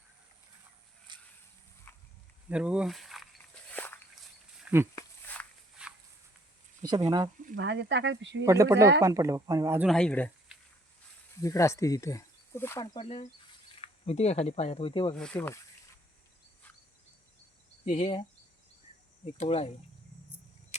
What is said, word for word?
यार बघू कशा घेणार भाजी टाकाय पिशवी पडलं पडलं पान पडलं पाणी अजून आहे इकडे इकडे असते तिथे कुठे पान पडलं होती का खाली पायात होते बघ होते बघ हे हे कवळा आहे